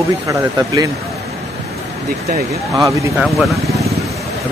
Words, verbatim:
वो भी खड़ा रहता है प्लेन, दिखता है क्या? हाँ अभी दिखाऊंगा ना।